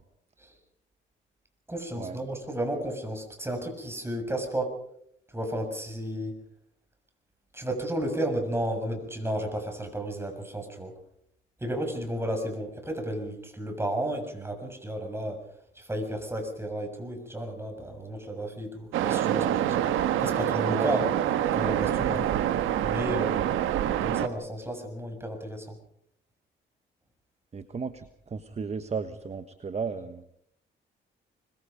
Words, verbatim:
Confiance, Ouais. non, moi je trouve vraiment confiance. Parce que c'est un truc qui se casse pas. Tu vois, enfin, c'est- tu vas toujours le faire en mode non, en mode, tu- non, je vais pas faire ça, je vais pas briser la confiance, tu vois. Et puis après, tu te dis, bon, voilà, c'est bon. Et après, tu appelles le parent et tu lui racontes, tu dis, oh là là, j'ai failli faire ça, et cetera. Et tout. Et tu dis, oh là là, bah, heureusement, tu l'as pas fait et tout. Et si tu respectes. Après, c'est pas toujours le cas, hein, comme on reste humain. Mais euh, donc ça, dans ce sens-là, c'est vraiment hyper intéressant. Et comment tu construirais ça justement? Parce que là, euh,